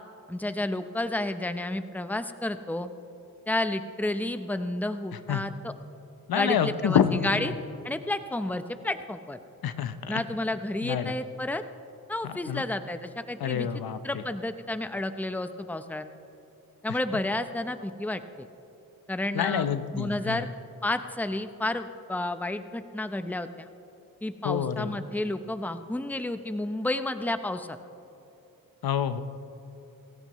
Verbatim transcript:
आमच्या ज्या लोकल्स आहेत, ज्याने आम्ही प्रवास करतो, त्या लिटरली बंद होतात. नाही, नाही. गाडीतले अगदीच. प्रवासी गाडीत आणि प्लॅटफॉर्मवरचे प्लॅटफॉर्मवर. ना तुम्हाला घरी नाही, येता नाही. येत परत, ना हां, ऑफिसला हां. जाता येत. अशा काहीतरी अरे विचित्र बापरे! पद्धतीत आम्ही अडकलेलो असतो पावसाळ्यात. त्यामुळे बऱ्याचदा ना भीती वाटते. कारण नाही, अ, नाही. अगदी. दोन हजार हं. पाच साली फार वा वाईट घटना घडल्या होत्या, की हो, अरे! पावसामध्ये लोकं वाहून गेली होती मुंबईमधल्या पावसात. हो, हो.